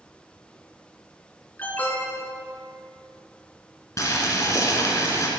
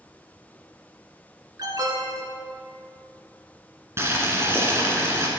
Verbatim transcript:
(no speech)